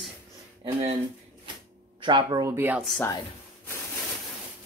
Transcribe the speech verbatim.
and then Trapper will be outside.